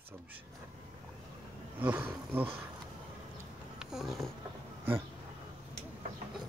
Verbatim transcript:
Tabii. Oh, oh. Heh.